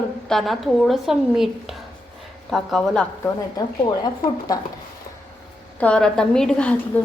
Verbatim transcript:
करताना थोडंसं मीठ टाकावं लागतं, नाही तर पोळ्या फुटतात. तर आता मीठ घातलं